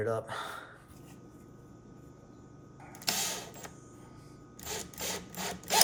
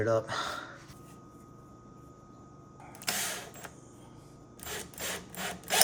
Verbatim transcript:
it up.